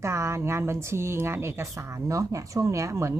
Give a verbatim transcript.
การงานบัญชีงานเอกสารเนาะเนี่ยช่วงเนี้ยเหมือน